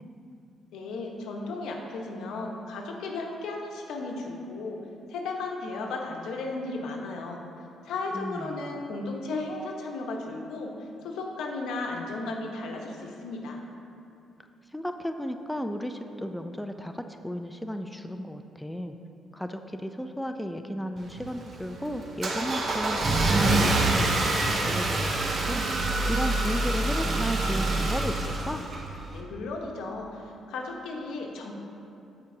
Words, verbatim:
네, 전통이 약해지면 가족끼리 함께하는 시간이 줄고 세대 간 대화가 단절되는 일이 많아요. 사회적으로는 음, 공동체 행사 참여가 줄고 소속감이나 안정감이 달라질 수 있습니다. 생각해보니까 우리 집도 명절에 다 같이 모이는 시간이 줄은 것 같아. 가족끼리 소소하게 얘기 나누는 시간도 줄고 예전만큼 단순한 음식이나 노래도 없어지고 이런 분위기를 회복할 좋은 방법이 있을까? 네, 물론이죠. 가족끼리 정